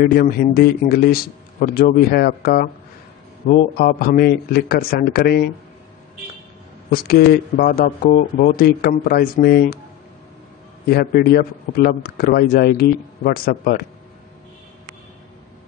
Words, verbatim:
Medium Hindi, English और जो भी है आपका वो आप हमें लिखकर सेंड करें। उसके बाद आपको बहुत ही कम प्राइस में यह पीडीएफ उपलब्ध करवाई जाएगी व्हाट्सएप पर।